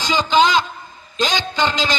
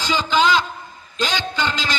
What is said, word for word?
का एक करने में